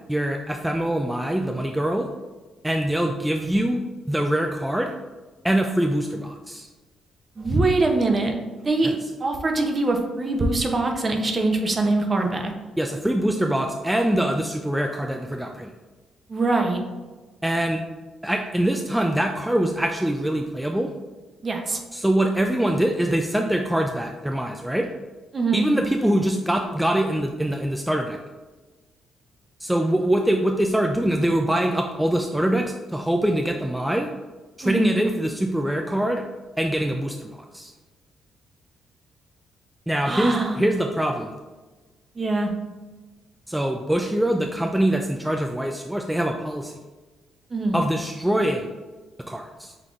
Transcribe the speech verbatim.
your Ephemeral Mai, the money girl, and they'll give you the rare card and a free booster box. Wait a minute. They yes. offer to give you a free booster box in exchange for sending the card back. Yes, a free booster box and uh, the super rare card that never got printed. Right. And I, in this time, that card was actually really playable. Yes. So what everyone did is they sent their cards back, their Mai's, right? Mm-hmm. Even the people who just got got it in the in the in the starter deck. So what they what they started doing is they were buying up all the starter decks to hoping to get the Mai, trading it in for the super rare card, and getting a booster box. Now here's here's the problem. Yeah. So Bushiroad, the company that's in charge of White Swords, they have a policy mm-hmm. of destroying the cards.